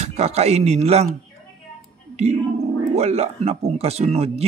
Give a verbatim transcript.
kakainin lang. Di wala na pong kasunod niya.